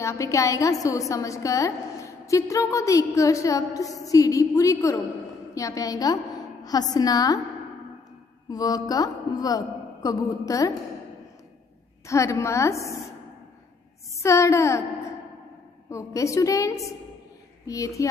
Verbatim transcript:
यहाँ पे क्या आएगा, सोच समझकर। चित्रों को देखकर शब्द सीढ़ी पूरी करो। यहाँ पे आएगा हंसना, व का व, कबूतर, थर्मस, सड़क। ओके स्टूडेंट्स, ये थी